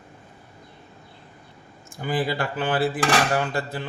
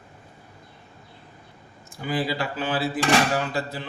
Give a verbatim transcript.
আমি একে ঢাকনা মারি দিব আধা ঘন্টার জন্য।